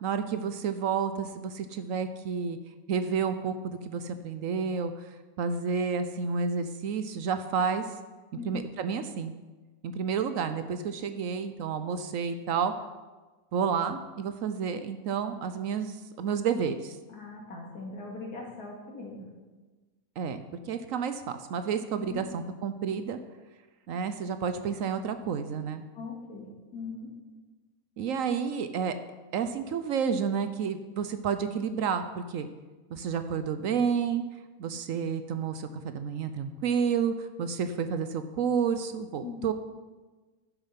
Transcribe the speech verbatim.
Na hora que você volta, se você tiver que rever um pouco do que você aprendeu, fazer, assim, um exercício, já faz em prime Uhum. pra mim é assim, em primeiro lugar, depois que eu cheguei, então almocei e tal, vou lá e vou fazer, então, as minhas os meus deveres. Ah, tá, sempre a obrigação primeiro. É, porque aí fica mais fácil. Uma vez que a obrigação tá cumprida, né, você já pode pensar em outra coisa, né. Ok. Uhum. E aí, é é assim que eu vejo, né, que você pode equilibrar, porque você já acordou bem, você tomou o seu café da manhã tranquilo, você foi fazer seu curso, voltou